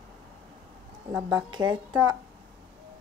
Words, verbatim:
la bacchetta